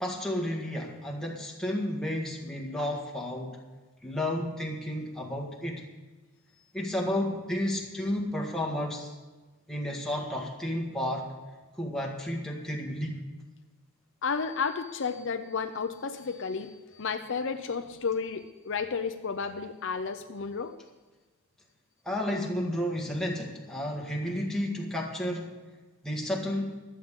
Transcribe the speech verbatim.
Pastoria, and that still makes me laugh out loud thinking about it. It's about these two performers in a sort of theme park who were treated terribly. I will have to check that one out specifically. My favorite short story writer is probably Alice Munro. Alice Munro is a legend. Her ability to capture the subtle